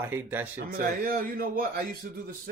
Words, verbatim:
I hate that shit I'm too. I'm like, yo, you know what? I used to do the same.